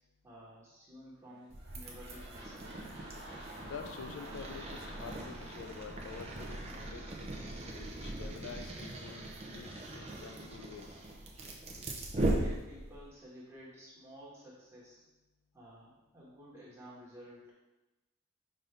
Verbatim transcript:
uh, Shivam from Yoga Sessions. The social college is not an initial but powerful bridge which develops along the way. Here, people celebrate small success, uh, a good exam result,